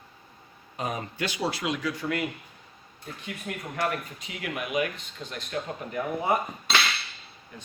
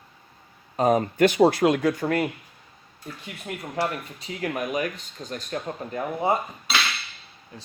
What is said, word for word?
Um, this works really good for me. It keeps me from having fatigue in my legs because I step up and down a lot.